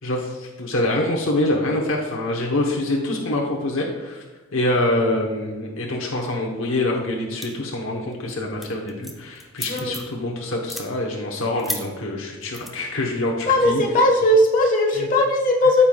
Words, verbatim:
J'avoue, j'avais rien consommé, j'avais rien à faire. Enfin, j'ai refusé tout ce qu'on m'a proposé. Et, euh, et donc je commence à m'embrouiller, à leur gueuler dessus et tout, sans me rendre compte que c'est la mafia au début. Puis je crie sur tout le monde, tout ça, tout ça, et je m'en sors en disant que je suis turc, que je vis en Turquie. Non mais c'est pas juste, moi je suis pas musulman.